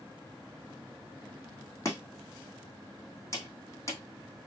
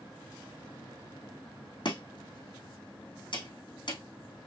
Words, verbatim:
(no speech)